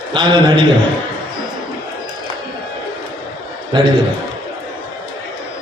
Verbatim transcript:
நாங்கள் நடிகர் நடிகர்